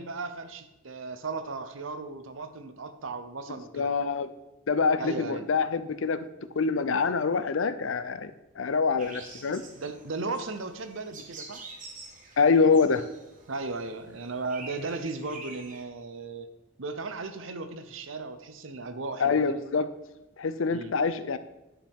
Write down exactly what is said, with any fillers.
بقى فرشه سلطه خيار وطماطم متقطع وبصل كده. بالظبط، ده بقى اكلتي ايوه ايوه، ده احب كده، كنت كل ما جعان اروح هناك أ- اروق على نفسي، فاهم. ده ده اللي هو في سندوتشات بلدي كده صح؟ ايوه هو ده. ايوه ايوه، انا ده, ده لذيذ برضه لان بيبقى كمان قعدته حلوه كده في الشارع وتحس ان اجواءه حلوه ايوه كده. بالظبط، تحس ان انت امم عايش يعني